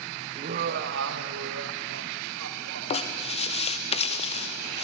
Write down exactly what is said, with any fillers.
(no speech)